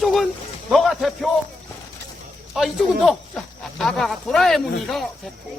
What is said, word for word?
이쪽은 너가 대표. 아, 이쪽은 너. 자, 아가 도라에몽이가 대표.